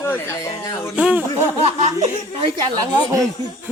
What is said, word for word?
Ôi chà ôi. Ôi chà lộn